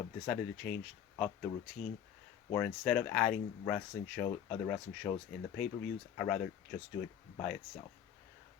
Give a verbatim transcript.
decided to change up the routine, where instead of adding wrestling show, other wrestling shows in the pay-per-views, I'd rather just do it by itself.